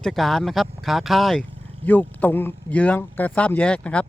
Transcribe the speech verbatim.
ราชการนะครับขาค่ายอยู่ตรงเยื้องกระซ้ำแยกนะครับ